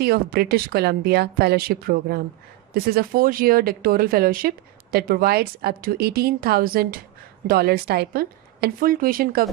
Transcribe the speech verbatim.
of British Columbia Fellowship Program. This is a four-year doctoral fellowship that provides up to eighteen thousand dollars stipend and full tuition coverage